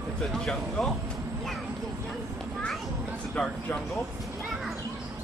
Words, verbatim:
It's a jungle. It's a dark jungle.